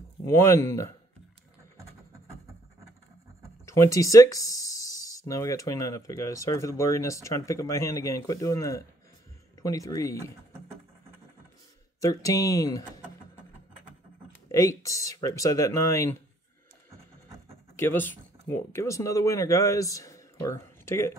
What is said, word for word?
one, twenty-six. Now we got twenty-nine up there, guys. Sorry for the blurriness. Trying to pick up my hand again. Quit doing that. twenty-three, thirteen, eight. Right beside that nine. Give us, well, give us another winner, guys. Or take it.